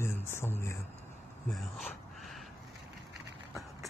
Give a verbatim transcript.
念诵念没有。